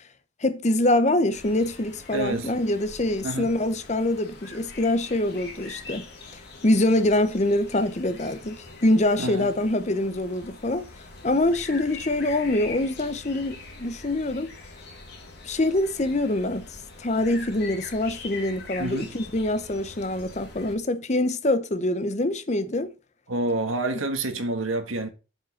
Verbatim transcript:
Hep diziler var ya, şu Netflix falan Evet. filan, ya da şey, Aha. sinema alışkanlığı da bitmiş. Eskiden şey olurdu işte. Vizyona giren filmleri takip ederdik. Güncel Aha. şeylerden haberimiz olurdu falan. Ama şimdi hiç öyle olmuyor. O yüzden şimdi düşünüyorum. Şeyleri seviyorum ben. Tarihi filmleri, savaş filmlerini Hı falan. Böyle hı. İkinci Dünya Savaşı'nı anlatan falan. Mesela Piyanist'i hatırlıyorum. İzlemiş miydin? O harika bir seçim olur ya Piyan.